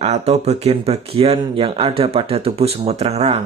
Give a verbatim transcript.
atau bagian-bagian yang ada pada tubuh semut rengrang.